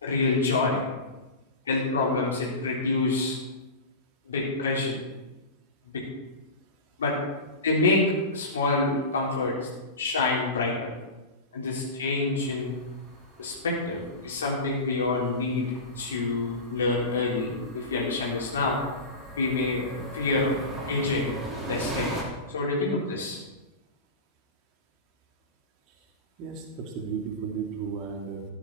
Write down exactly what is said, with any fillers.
real joy. Health problems, it reduce big pressure, big, but they make small comforts shine brighter. And this change in perspective is something we all need to learn early. If we understand this now, we may fear aging less later. So what do you think of this? Yes, that's beautifully true, and uh,